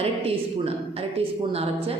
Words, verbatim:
അര ടീസ്പൂണ് അര ടീസ്പൂൺ നിറച്ച്